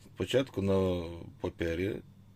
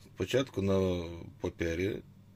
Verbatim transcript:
Спочатку на папері